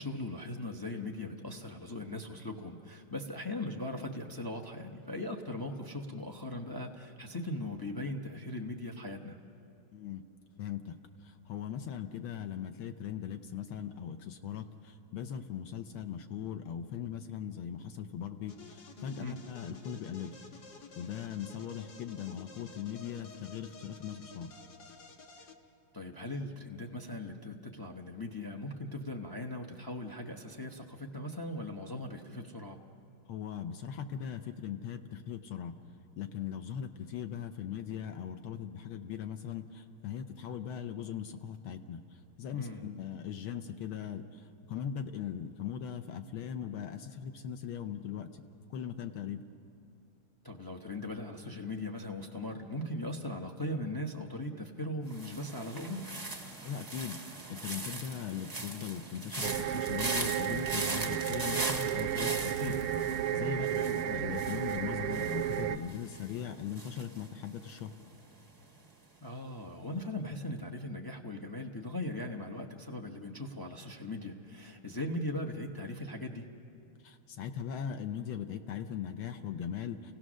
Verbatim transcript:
شغل ولاحظنا ازاي الميديا بتأثر على ذوق الناس وسلوكهم، بس احيانا مش بعرف ادي امثله واضحه يعني، فايه اكتر موقف شفته مؤخرا بقى حسيت انه بيبين تأثير الميديا في حياتنا؟ إمم، فهمتك. هو مثلًا كده لمّا تلاقي ترند لبس مثلًا أو إكسسوارات بيظهر في مسلسل مشهور أو فيلم مثلًا زي ما حصل في باربي، فجأة بقى الكل بيقلده، وده مثال واضح جدًا على قوة الميديا في تغيير اختيارات الناس بسرعة. طيب هل الترندات مثلا اللي بت- بتطلع من الميديا ممكن تفضل معانا وتتحول لحاجه اساسيه في ثقافتنا مثلا، ولا معظمها بيختفي بسرعه؟ هو بصراحة كده في ترندات بتختفي بسرعة، لكن لو ظهرت كتير بقى في الميديا أو ارتبطت بحاجة كبيرة مثلا فهي تتحول بقى لجزء من الثقافة بتاعتنا، زي مثلا امم آه، الجينز كده، وكمان بدء ال- كموضة في أفلام وبقى أساسي في لبس الناس اليومي دلوقتي في كل مكان تقريبا. طب لو ترند بدأ على السوشيال ميديا مثلا واستمر، ممكن يأثر على قيم الناس او طريقه تفكيرهم مش بس على ذوقهم؟ أيوة أكيد، الترندات بقى اللي بتفضل وبتنتشر على السوشيال ميديا بتغير قيم مثلا أو طريقة تفكير، زي بقى الاهتمام بالمظهر أو فكرة الإنجاز السريع اللي انتشرت مع تحديات الشهرة. اه، وانا فعلا بحس ان تعريف النجاح والجمال بيتغير يعني مع الوقت بسبب اللي بنشوفه على السوشيال ميديا. ازاي الميديا بقى بتعيد تعريف الحاجات دي؟ ساعتها بقى الميديا بتعيد تعريف النجاح والجمال